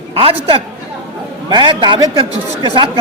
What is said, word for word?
आज तक मैं दावे के साथ